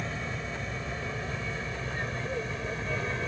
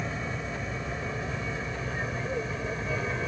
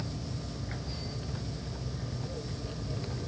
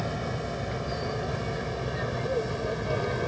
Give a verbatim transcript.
(no speech)